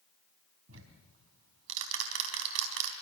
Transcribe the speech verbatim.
(no speech)